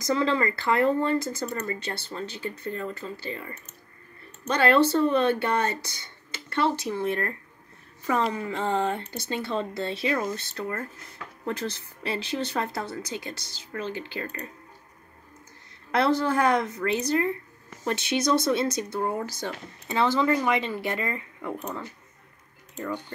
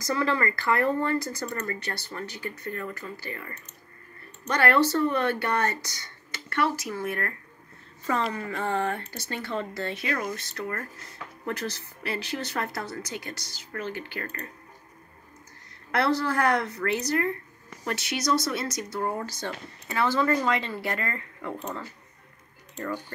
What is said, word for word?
Some of them are Kyle ones, and some of them are Jess ones. You can figure out which ones they are. But I also uh, got Kyle Team Leader from uh, this thing called the Hero Store, which was, and she was five thousand tickets. Really good character. I also have Razor, which she's also in Save the World. So, and I was wondering why I didn't get her. Oh, hold on. Hero upgrade.